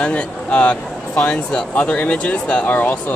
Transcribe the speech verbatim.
And uh, finds the other images that are also